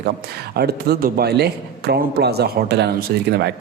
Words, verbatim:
അടുത്തത് ദുബായിലെ crown Plaza hotel announce ചെയ്തിരിക്കുന്ന